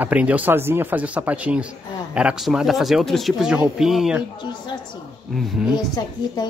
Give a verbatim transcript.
Aprendeu sozinha a fazer os sapatinhos. Ah, era acostumada a fazer outros tipos de roupinha. Uhum. Esse aqui tá